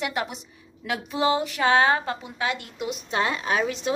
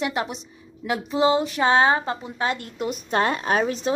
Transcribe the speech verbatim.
tapos nag-flow siya papunta dito sa Arizona.